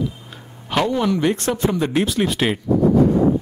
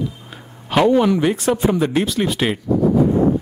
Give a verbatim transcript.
How one wakes up from the deep sleep state?